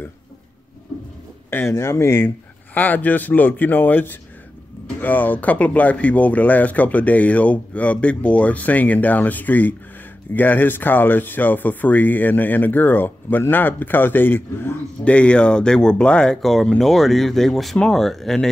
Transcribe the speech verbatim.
And I mean, I just look, you know, it's uh, a couple of black people over the last couple of days. Old uh, big boy singing down the street, got his college uh, for free, and and a girl, but not because they they uh, they were black or minorities. They were smart, and they.